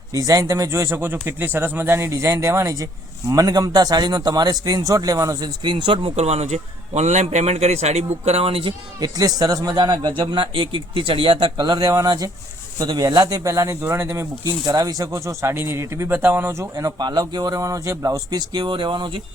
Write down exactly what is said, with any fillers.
Design તમે જોઈ શકો છો, કેટલી સરસ મજાની ડિઝાઇન રહેવાની છે. મનગમતા સાડીનો તમારે સ્ક્રીનશોટ લેવાનો છે, સ્ક્રીનશોટ મોકલવાનો છે, ઓનલાઈન પેમેન્ટ કરી સાડી બુક કરાવવાની છે. એટલે સરસ મજાના ગજબના એક એકથી ચડિયાતા કલર રહેવાના છે. તો વહેલા તે પહેલાંની ધોરણે તમે બુકિંગ કરાવી શકો છો. સાડીની રેટ બી બતાવવાનો છું, એનો પાલવ કેવો રહેવાનો છે, બ્લાઉઝ પીસ કેવો રહેવાનો છે,